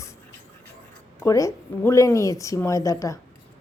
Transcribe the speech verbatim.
করে গুলে নিয়েছি ময়দাটা।